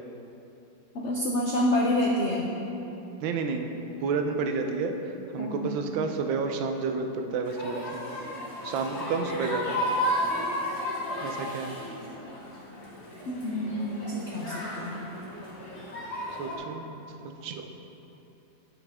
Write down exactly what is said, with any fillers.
मतलब सुबह शाम पड़ी रहती है? नहीं नहीं नहीं, पूरा दिन पड़ी रहती है। हमको बस उसका सुबह और शाम जरूरत पड़ता है, बस थोड़ा सा। शाम को कम, सुबह ज्यादा। ऐसा क्या है? ऐसा क्या हो सकता है? सोचो, सोचो।